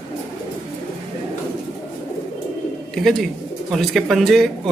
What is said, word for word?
ठीक है जी। और इसके पंजे